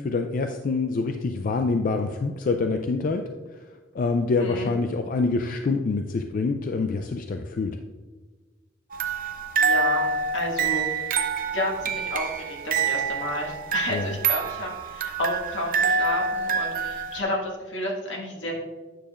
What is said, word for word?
für deinen ersten so richtig wahrnehmbaren Flug seit deiner Kindheit, ähm, der mhm. wahrscheinlich auch einige Stunden mit sich bringt. Ähm, wie hast du dich da gefühlt? Ja, also ja, ziemlich aufgeregt das erste Mal. Also ich glaube, ich habe auch kaum geschlafen und ich hatte auch das Gefühl, dass es eigentlich sehr